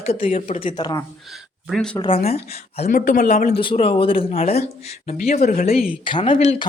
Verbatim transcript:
பழக்கத்தை ஏற்படுத்தி தர்றான் அப்படின்னு சொல்கிறாங்க. அது மட்டும் இல்லாமல் இந்த சூறா ஓதுறதுனால நபி அவர்களை கனவில்